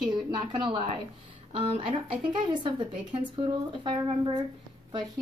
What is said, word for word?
cute, not gonna lie. Um, I don't. I think I just have the Big Hens Poodle, if I remember, but he